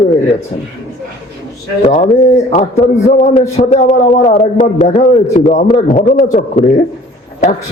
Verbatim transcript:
হয়ে গেছেন। তো আমি আখতারুজ্জামানের সাথে আবার আমার আরেকবার দেখা হয়েছিল, আমরা ঘটনা চক্রে